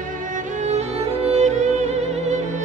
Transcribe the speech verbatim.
(no speech)